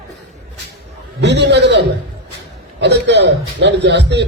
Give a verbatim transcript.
ಬೀದಿ ಮ್ಯಾಗದ ಅದಕ್ಕೆ ನಾನು ಜಾಸ್ತಿ